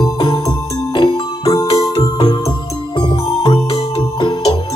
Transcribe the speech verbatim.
(no speech)